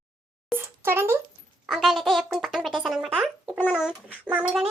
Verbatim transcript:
చూడండి వంకాయలు అయితే వేపుకుని పక్కన పెట్టేశాను అనమాట. ఇప్పుడు మనం మామూలుగానే